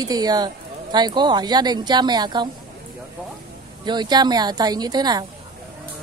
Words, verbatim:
Thì thầy có hỏi gia đình cha mẹ không? Dạ có. Rồi cha mẹ thầy như thế nào?